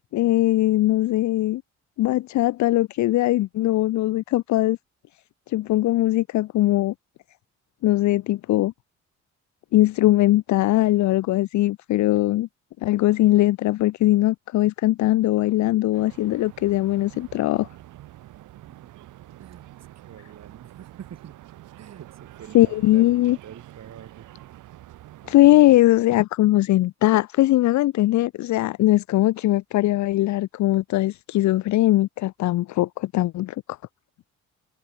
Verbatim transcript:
Eh, no sé, bachata, lo que sea, ay, no, no soy capaz. Yo pongo música como, no sé, tipo instrumental o algo así, pero algo sin letra, porque si no acabo es cantando, bailando o haciendo lo que sea menos el trabajo. Es que bailando se pone a bailar en Sí, mitad del trabajo. pues, o sea, como sentada, pues si me hago entender, o sea, no es como que me pare a bailar como toda esquizofrénica, tampoco, tampoco.